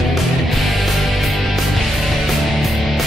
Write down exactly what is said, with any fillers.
(no speech)